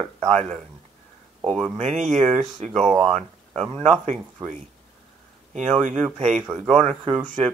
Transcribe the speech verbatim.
I learned over many years to go on, I'm nothing free. You know, you do pay for it. Go on a cruise ship,